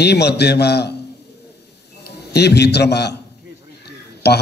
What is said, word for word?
यी मध्येमा यी भित्रमा